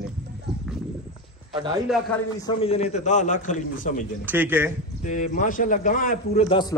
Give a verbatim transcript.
ढाई लाख वाली समझने ते दस लाख वाली समझने। ठीक है ते माशाल्लाह गां है पूरे दस